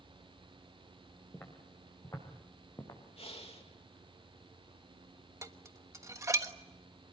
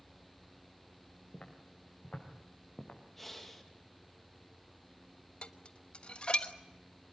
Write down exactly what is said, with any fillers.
(no speech)